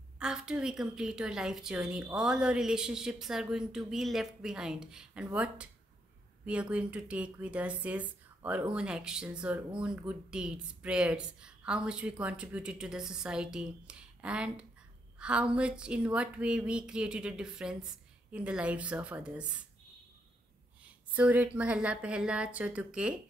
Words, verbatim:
After we complete our life journey, all our relationships are going to be left behind, and what we are going to take with us is our own actions, our own good deeds, prayers, how much we contributed to the society, and how much, in what way we created a difference in the lives of others. Surat Mahalla Pehla Chautuke